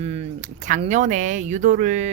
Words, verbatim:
음, 작년에 유도를